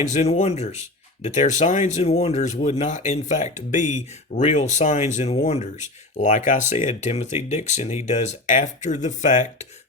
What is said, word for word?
signs and wonders, that their signs and wonders would not, in fact, be real signs and wonders. Like I said, Timothy Dixon, he does after the fact